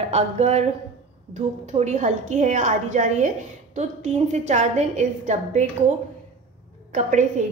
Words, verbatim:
अगर धूप थोड़ी हल्की है या आ रही जा रही है तो तीन से चार दिन इस डब्बे को कपड़े से